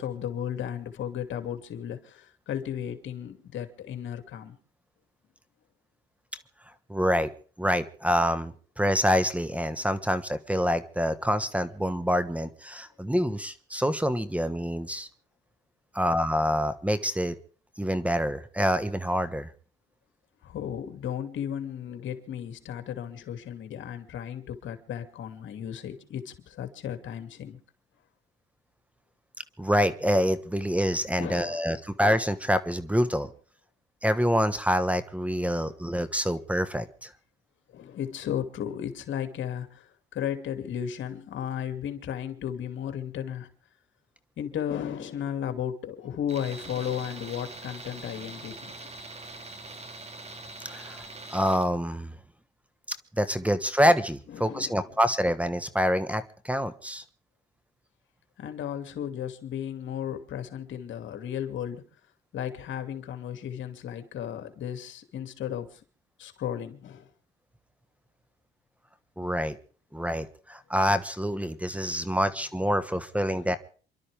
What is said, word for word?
of the world and forget about civil cultivating that inner calm. Right, right, um, precisely. And sometimes I feel like the constant bombardment of news, social media means uh, makes it even better, uh, even harder. Oh, don't even get me started on social media. I'm trying to cut back on my usage. It's such a time sink. Right, uh, it really is. And the comparison trap is brutal. Everyone's highlight reel looks so perfect. It's so true. It's like a curated illusion. I've been trying to be more interna- intentional about who I follow and what content I engage in. Um, that's a good strategy, focusing on positive and inspiring ac- accounts. And also just being more present in the real world, like having conversations like uh, this instead of scrolling. Right, right. Uh, absolutely. This is much more fulfilling than